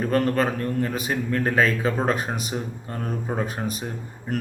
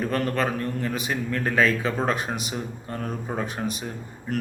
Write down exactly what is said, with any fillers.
ഇത് വന്ന് പറഞ്ഞു ഇങ്ങനെ സിനിമയുണ്ട് ലൈക്ക പ്രൊഡക്ഷൻസ് അങ്ങനൊരു പ്രൊഡക്ഷൻസ്